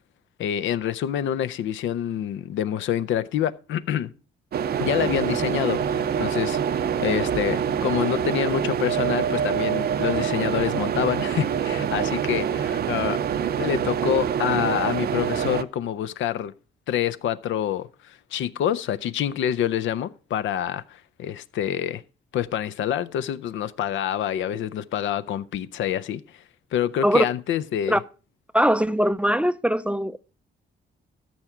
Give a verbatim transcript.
Eh, en resumen, una exhibición de museo interactiva. Ya la habían diseñado. Entonces, este, como no tenían mucho personal, pues también los diseñadores montaban. Así que ah, le tocó a, a mi profesor como buscar tres, cuatro chicos, achichincles yo les llamo, para este, pues para instalar. Entonces, pues nos pagaba y a veces nos pagaba con pizza y así. Pero creo No, que porque antes de... trabajos informales, pero son